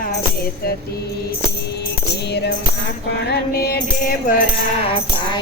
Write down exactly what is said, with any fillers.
વેચતી care માખણ ને ઢેબરા